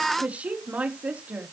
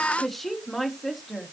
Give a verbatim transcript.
Because she's my sister.